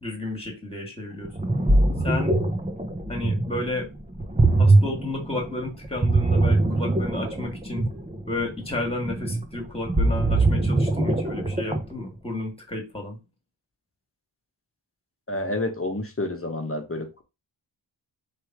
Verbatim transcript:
düzgün bir şekilde yaşayabiliyorsun. Sen hani böyle hasta olduğunda kulakların tıkandığında belki kulaklarını açmak için böyle içeriden nefes ettirip kulaklarını açmaya çalıştın mı hiç? Öyle bir şey yaptın mı? Burnunu tıkayıp falan. Eee, evet olmuştu öyle zamanlar böyle